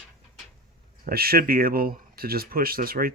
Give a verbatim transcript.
I should be able to just push this right